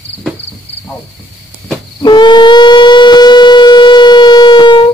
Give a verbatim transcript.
Oh.